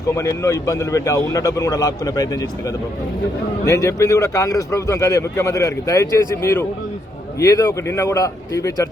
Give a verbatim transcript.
ఎన్నో ఇబ్బందులు పెట్టి ఆ ఉన్న డబ్బును కూడా లాక్కునే ప్రయత్నం చేసింది కదా ప్రభుత్వం. నేను చెప్పింది కూడా కాంగ్రెస్ ప్రభుత్వం కదే ముఖ్యమంత్రి గారికి, దయచేసి మీరు ఏదో ఒకటి నిన్న కూడా టీవీ చర్చ